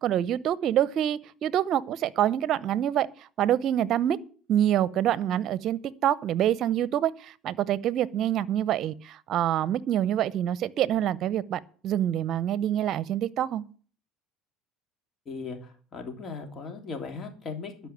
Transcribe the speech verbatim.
Còn ở YouTube thì đôi khi YouTube nó cũng sẽ có những cái đoạn ngắn như vậy, và đôi khi người ta mix nhiều cái đoạn ngắn ở trên TikTok để bê sang YouTube ấy. Bạn có thấy cái việc nghe nhạc như vậy, ờ, mix nhiều như vậy thì nó sẽ tiện hơn là cái việc bạn dừng để mà nghe đi nghe lại ở trên TikTok không? Thì, ờ, đúng là có rất nhiều bài hát remix